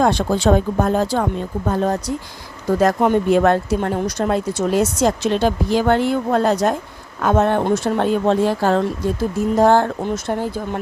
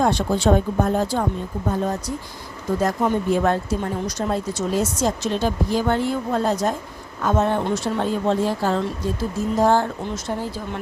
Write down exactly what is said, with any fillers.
আশা করি সবাই খুব ভালো আছো, আমিও খুব ভালো আছি। তো দেখো আমি বিয়ে বাড়িতে মানে অনুষ্ঠান বাড়িতে চলে এসেছি। অ্যাকচুয়ালি এটা বিয়ে বাড়িও বলা যায়, আবার অনুষ্ঠান বাড়িও বলা যায়, কারণ যেহেতু দিন ধরার অনুষ্ঠানে মানে